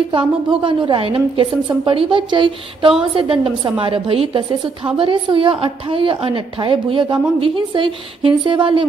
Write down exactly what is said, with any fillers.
कामभोगानुरायणं केशं सम्परिवज्जै तस्य दण्डं समारभै तस्य सुथावरे सूय अट्ठाय अनट्ठाय भूयगामं विहिंसै हिंसेवाले